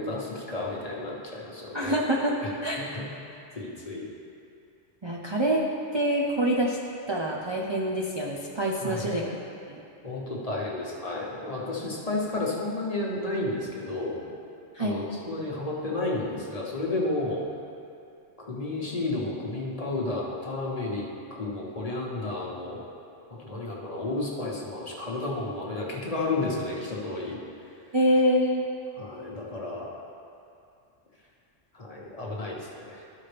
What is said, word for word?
ダンス期間みたいになっちゃいますよねついつい。いや、カレーって凝り出したら大変ですよね。スパイスの種類が。本当大変です。はい。私、スパイスカレーそんなにないんですけど、あはい。の、そんなにハマってないんですが、それでも、クミンシードもクミンパウダーもターメリックもコリアンダーも、あと何があるかな、オールスパイスもあるし、カルダモンもある。いや、結局あるんですよね、一通り。えー、はい。だから、はい、危ないですね。